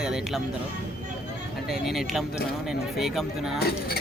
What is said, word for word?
కదా ఎట్లా అమ్ముతారో, అంటే నేను ఎట్లా అమ్ముతున్నాను, నేను ఫేక్ అమ్ముతున్నా